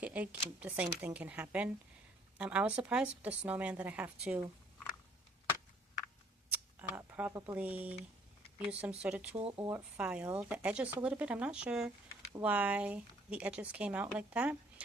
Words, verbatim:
it, it can, the same thing can happen. Um, I was surprised with the snowman that I have to uh, probably use some sort of tool or file the edges a little bit. I'm not sure why the edges came out like that.